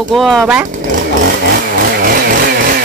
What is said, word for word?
của bác.